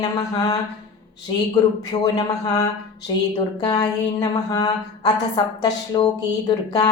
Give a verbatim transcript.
नमः श्री गुरुभ्यो नमः श्री दुर्गायै नमः अथ सप्तश्लोकी दुर्गा